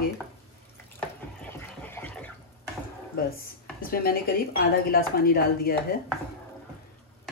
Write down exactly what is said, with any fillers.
बस इसमें मैंने करीब आधा गिलास पानी डाल दिया है।